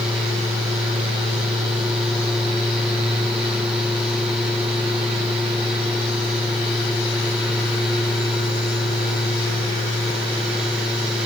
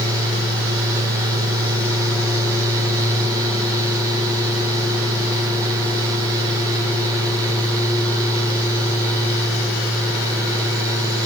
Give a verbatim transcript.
(no speech)